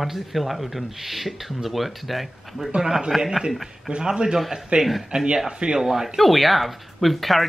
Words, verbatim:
Why does it feel like we've done shit tons of work today? We've done hardly anything. We've hardly done a thing, and yet I feel like... No, we have. We've carried